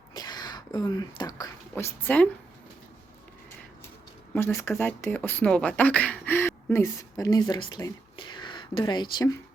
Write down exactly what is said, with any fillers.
Так, ось це, можна сказати, основа, так? Низ, низ рослини. До речі,